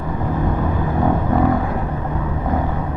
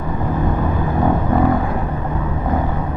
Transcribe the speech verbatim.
(no speech)